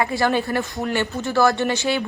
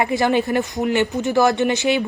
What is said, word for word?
তাকে জানো এখানে ফুল নেই পুজো দেওয়ার জন্য সেই